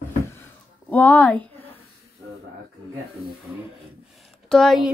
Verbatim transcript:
Why? So that I can get them if I need them. Do I